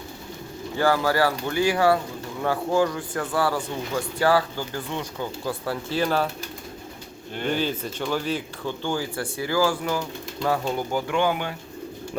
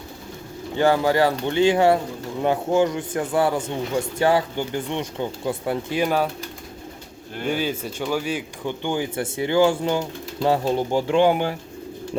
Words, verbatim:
Я Мар'ян Буліга, знаходжуся зараз у гостях до Безушко Костянтина. Дивіться, чоловік готується серйозно на голубодроми.